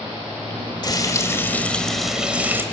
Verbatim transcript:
(no speech)